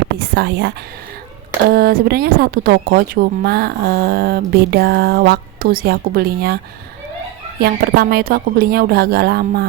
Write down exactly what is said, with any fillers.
pisah ya. E, sebenarnya satu toko, cuma e, beda waktu sih aku belinya. Yang pertama itu aku belinya udah agak lama.